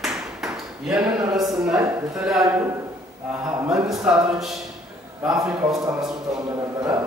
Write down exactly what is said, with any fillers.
ይሄንን ረስናይ የተለያዩ አሃ መንግስታቶች በአፍሪካ ውስጥ ተመስርተው እንደነበረ